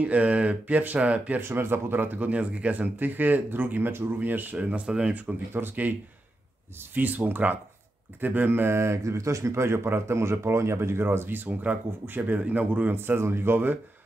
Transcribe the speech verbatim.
Pierwsze, pierwszy mecz za półtora tygodnia z G K S-em Tychy, drugi mecz również na stadionie przy Konwiktorskiej z Wisłą Kraków. Gdybym, gdyby ktoś mi powiedział parę lat temu, że Polonia będzie grała z Wisłą Kraków u siebie inaugurując sezon ligowy,